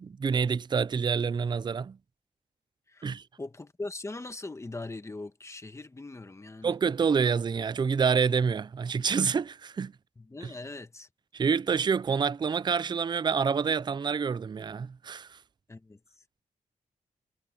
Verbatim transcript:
Güneydeki tatil yerlerine nazaran. O popülasyonu nasıl idare ediyor o şehir bilmiyorum yani. Çok kötü oluyor yazın ya. Çok idare edemiyor açıkçası. Değil mi? Evet. Şehir taşıyor, konaklama karşılamıyor. Ben arabada yatanlar gördüm ya. Evet.